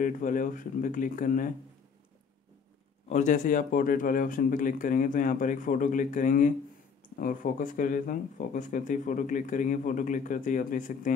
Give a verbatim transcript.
Portrait वाले option पे click करना है और जैसे ही आप पोर्ट्रेट वाले ऑप्शन पे क्लिक करेंगे तो यहाँ पर एक फ़ोटो क्लिक करेंगे और फोकस कर लेता हूँ। फोकस करते ही फ़ोटो क्लिक करेंगे। फ़ोटो क्लिक करते ही आप देख सकते हैं